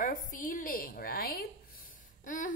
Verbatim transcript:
or feeling, right? Mm-hmm.